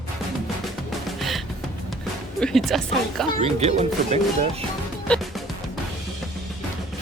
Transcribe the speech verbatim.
의자 살까? We can get one for Bangladesh.